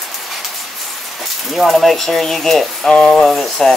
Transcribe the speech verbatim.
You want to make sure you get all of it saturated.